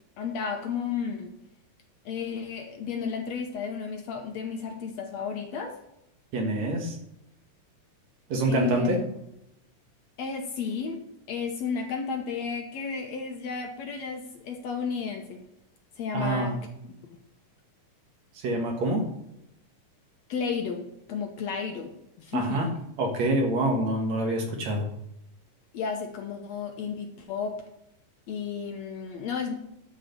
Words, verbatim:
Andaba como mm, eh, viendo la entrevista de uno de mis, fa- de mis artistas favoritas. ¿Quién es? ¿Es un cantante? Eh, eh, sí, es una cantante que es ya, pero ella es estadounidense. Se llama Ah, ¿se llama cómo? Cleiro, como Clairo. Ajá, ok, wow, no, no lo había escuchado. Y hace como indie pop. Y mm, no, es